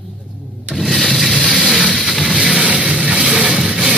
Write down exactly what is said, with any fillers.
(no speech)